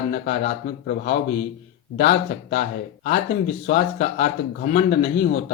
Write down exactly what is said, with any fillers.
नकारात्मक प्रभाव भी डाल सकता है। आत्मविश्वास का अर्थ घमंड नहीं होता।